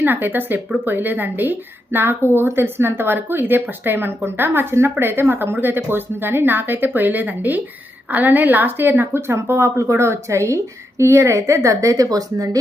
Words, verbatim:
నాకైతే అసలు ఎప్పుడు పోయలేదండి. నాకు ఊహ తెలిసినంత వరకు ఇదే ఫస్ట్ టైం అనుకుంటా. మా చిన్నప్పుడు అయితే మా తమ్ముడికి అయితే పోసింది కానీ నాకైతే పోయలేదండి. అలానే లాస్ట్ ఇయర్ నాకు చంపవాపులు కూడా వచ్చాయి. ఈ ఇయర్ అయితే దద్ద అయితే పోసిందండి.